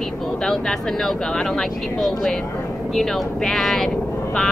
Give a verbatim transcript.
people. That's a no-go. I don't like people with, you know, bad